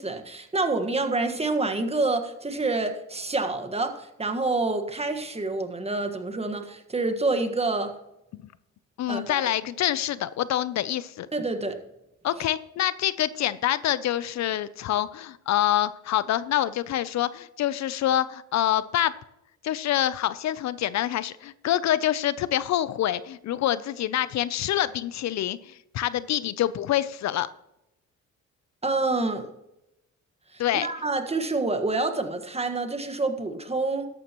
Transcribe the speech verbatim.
那我们要不然先玩一个就是小的，然后开始我们的怎么说呢？就是做一个，嗯，再来一个正式的，我懂你的意思。对对对。OK， 那这个简单的就是从呃，好的，那我就开始说，就是说呃，爸。就是好，先从简单的开始。哥哥就是特别后悔，如果自己那天吃了冰淇淋，他的弟弟就不会死了。嗯，对。那就是我我要怎么猜呢？就是说补充。